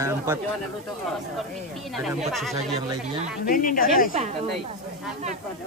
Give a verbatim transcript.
Empat, ada empat sisa yang lainnya.